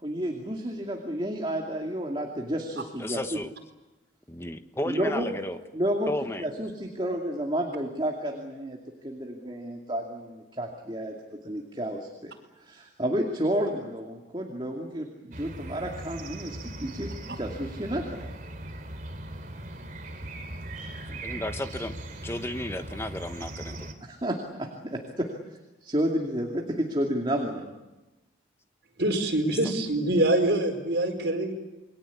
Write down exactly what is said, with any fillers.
और ये दूसरी जगह तो यही आयत है वो ला तजस्सुस जी खोज में ना लगे रहो लोगों की जासूसी करो कि जमान भाई क्या कर रहे हैं तो किधर गए हैं तो आदमी ने क्या किया है तो पता नहीं क्या उस पर अबे छोड़ दो लोगों को लोगों के जो तुम्हारा काम है उसके पीछे जासूसी ना करो। लेकिन डॉक्टर साहब फिर हम चौधरी नहीं रहते ना अगर हम ना करें तो चौधरी रहते कि चौधरी ना बने तो सीबीआई हो एफबीआई करेगी